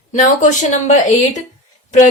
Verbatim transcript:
Now question number eight.